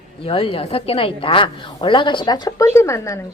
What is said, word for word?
열여섯 개나 있다. 올라가시다 첫 번째 만나는